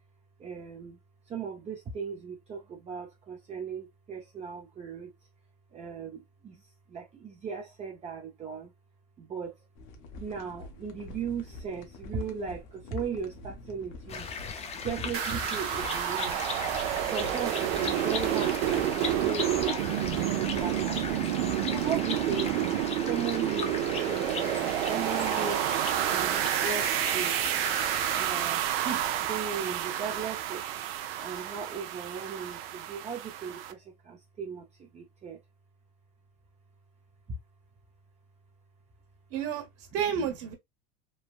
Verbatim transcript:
um, some of these things we talk about concerning personal growth um, is like easier said than done. But now, in the real sense, real life, because when you're starting it, you definitely feel overwhelmed. Sometimes you don't have the balance. How do they, someone needs, someone needs um, what to uh, keep doing regardless of um, how overwhelming it could be? How do you think the person can stay motivated? You know, staying motivated